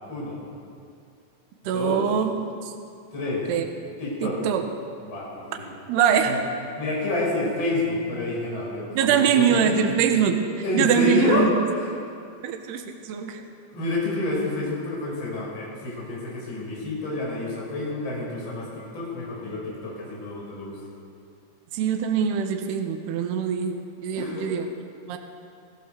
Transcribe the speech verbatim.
Uno, dos, tres, tres. TikTok. TikTok. Vaya. Mira que iba a decir Facebook, pero dije no. no. Yo también iba a decir Facebook. Yo también iba a decir Facebook. Mira que iba a decir Facebook, pero pensé no. Mi hijo piensa que soy un viejito, ya nadie usa Facebook, la gente usa más TikTok, mejor digo TikTok, así todo el mundo lo usa. Sí, yo también iba a decir Facebook, pero no lo dije. Yo digo, yo digo,